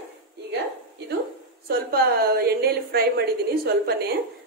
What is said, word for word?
ಈಗ ಇದು ಸ್ವಲ್ಪ ಎಣ್ಣೆಯಲ್ಲಿ ಫ್ರೈ ಮಾಡಿದೀನಿ ಸ್ವಲ್ಪನೇ.